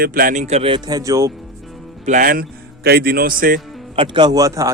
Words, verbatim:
Planning कर रहे थे, जो प्लान कई दिनों से अटका हुआ था।